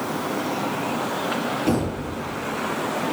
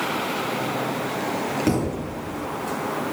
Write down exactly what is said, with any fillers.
(no speech)